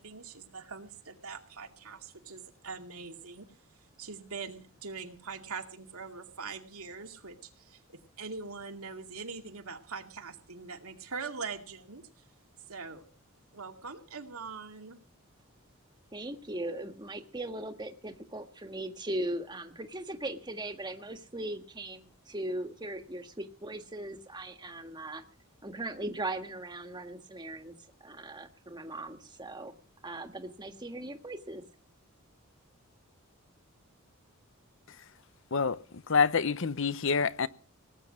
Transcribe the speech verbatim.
She's the host of that podcast, which is amazing. She's been doing podcasting for over five years, which if anyone knows anything about podcasting, that makes her a legend. So welcome, Yvonne. Thank you. It might be a little bit difficult for me to um, participate today, but I mostly came to hear your sweet voices. I am uh, I'm currently driving around running some errands uh, for my mom, so uh, but it's nice to hear your voices. Well, glad that you can be here. And